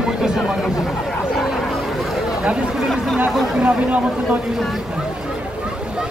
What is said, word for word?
পরিদর্শন বাংলাদেশ জাতীয় স্কুলে মিছিল এখন গ্রামীণ অবস্থা তৈরি হয়েছে।